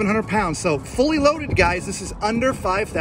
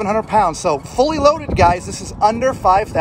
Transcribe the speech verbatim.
seven hundred pounds. So fully loaded, guys, this is under five thousand.